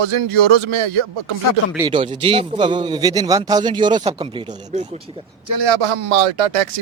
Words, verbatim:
Thousand euros में ये complete complete हो जाए जी, with in one thousand euro सब कंप्लीट हो जाता है। बिल्कुल ठीक है। चलिए अब हम माल्टा टैक्सी